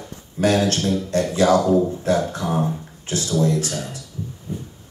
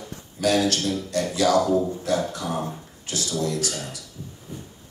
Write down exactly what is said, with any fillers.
management at yahoo dot com, just the way it sounds.